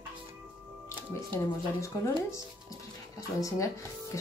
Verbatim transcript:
¿Veis? Tenemos varios colores. Os voy a enseñar que